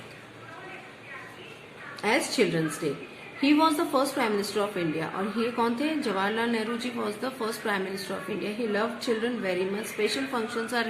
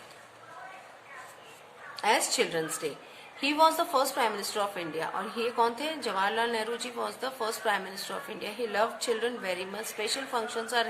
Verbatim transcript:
as Children's Day. He was the first Prime Minister of India. और ये कौन थे? Jawaharlal Nehru ji was the first Prime Minister of India. He loved children very much. Special functions are